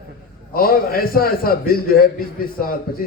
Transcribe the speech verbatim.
और ऐसा ऐसा बिल जो है बीस बीस साल पच्चीस